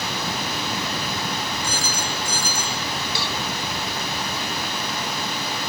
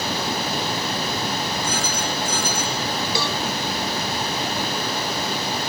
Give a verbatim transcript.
(no speech)